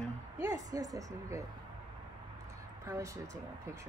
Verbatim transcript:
Yes, yes, yes, you're good. Probably should have taken a picture